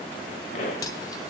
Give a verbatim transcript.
(no speech)